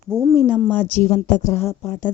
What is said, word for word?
ಭೂಮಿ ನಮ್ಮ ಜೀವಂತ ಗ್ರಹ ಪಾಠದ